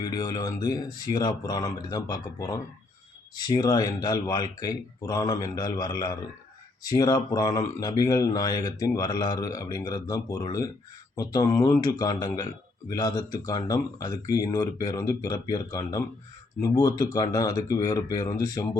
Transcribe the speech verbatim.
வீடியோவில் வந்து சீரா புராணம் பற்றி தான் பார்க்க போகிறோம். சீரா என்றால் வாழ்க்கை, புராணம் என்றால் வரலாறு. சீரா புராணம் நபிகள் நாயகத்தின் வரலாறு அப்படிங்கிறது தான் பொருள். மொத்தம் மூன்று காண்டங்கள். விலாதத்து காண்டம், அதுக்கு இன்னொரு பேர் வந்து பிறப்பியற் காண்டம். நுபுவத்து காண்டம், அதுக்கு வேறு பேர் வந்து செம்பொ